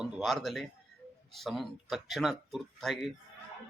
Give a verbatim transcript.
ಒಂದು ವಾರದಲ್ಲಿ ಸಂ ತಕ್ಷಣ ತುರ್ತಾಗಿ